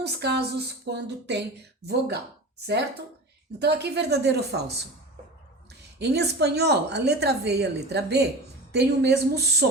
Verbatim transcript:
nos casos quando tem vogal, certo? Então, aqui verdadeiro ou falso? Em espanhol, a letra V e a letra B têm o mesmo som.